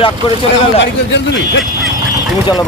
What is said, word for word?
রাগ করে চলে গেল। গাড়ি করে চল তুমি তুমি চলো।